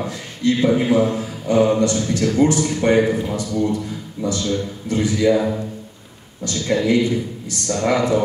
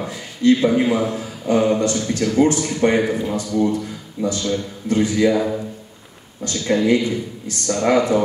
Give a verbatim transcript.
И помимо э, наших петербургских поэтов у нас будут наши друзья, наши коллеги из Саратова.